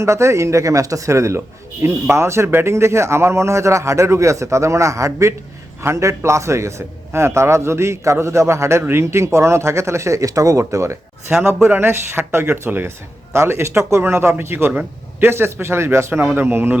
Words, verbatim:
ঘন্টাতে ইন্ডিয়াকে ম্যাচটা ছেড়ে দিল। বাংলাদেশের ব্যাটিং দেখে আমার মনে হয় যারা হার্টের রোগী আছে তাদের মনে হয় হার্টবিট হান্ড্রেড প্লাস হয়ে গেছে। হ্যাঁ, তারা যদি কারো যদি আবার হার্টের রিংটিং পরানো থাকে তাহলে সে স্টকও করতে পারে। ছিয়ানব্বই রানে ষাটটা উইকেট চলে গেছে, তাহলে স্টক করবেন না তো আপনি কী করবেন? টেস্ট স্পেশালিস্ট ব্যাটসম্যান আমাদের মমিনুল